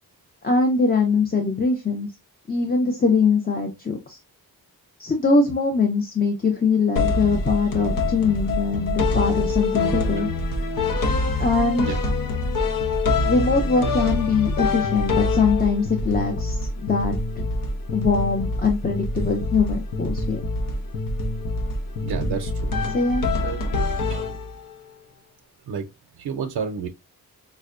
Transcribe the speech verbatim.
and the random celebrations, even the silly inside jokes. So those moments make you feel like you're a part of a team and a part of something bigger. And remote work can be efficient, but sometimes it lacks that warm, unpredictable human atmosphere. Yeah, that's true. So yeah, Like humans aren't weak.